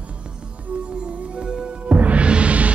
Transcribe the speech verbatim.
(no speech)